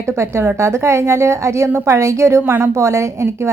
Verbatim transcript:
പറ്റുള്ളൂ കേട്ടോ. അത് കഴിഞ്ഞാൽ അരി ഒന്ന് പഴകിയൊരു മണം പോലെ എനിക്ക്